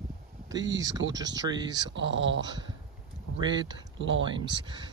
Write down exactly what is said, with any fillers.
These gorgeous trees are red limes.